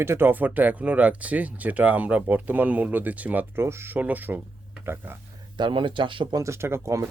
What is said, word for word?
limited অফারটা এখনও রাখছি, যেটা আমরা বর্তমান মূল্য দিচ্ছি মাত্র ষোলোশো টাকা, তার মানে চারশো পঞ্চাশ টাকা কমে